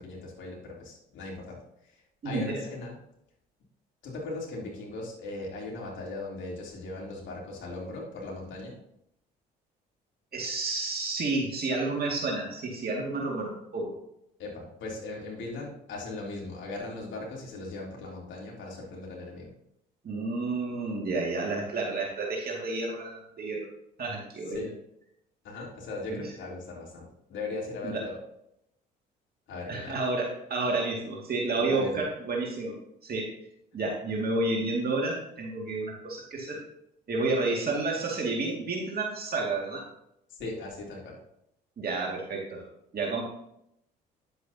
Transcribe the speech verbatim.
puñetas spoiler, pero pues nada importante. Hay una escena, ¿tú te acuerdas que en Vikingos eh, hay una batalla donde ellos se llevan los barcos al hombro por la montaña? Es, sí, sí, algo me suena, sí, sí, algo me recuerdo un poco. Epa, pues en, en Vinland hacen lo mismo, agarran los barcos y se los llevan por la montaña para sorprender al enemigo. Mm, ya, ya, las la, la estrategias de guerra, de guerra. Ah, qué bueno. Sí, ajá, o sea, yo creo que te va a gustar bastante. Deberías ir a verlo. A ver qué tal. Ahora, ahora mismo, sí, la voy a Ahora mismo. buscar, buenísimo. Sí, ya, yo me voy a ir yendo ahora, tengo que unas cosas que hacer. Eh, voy a revisarla esa serie, Vin- Vinland Saga, ¿verdad? Sí, así tal cual. Ya, perfecto. Ya, ¿cómo?